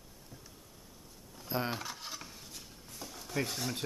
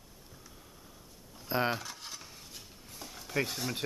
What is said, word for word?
uh, piece of material.